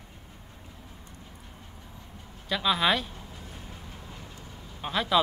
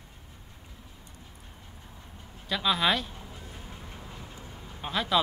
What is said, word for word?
Chắc ở hãy ở hãy tàu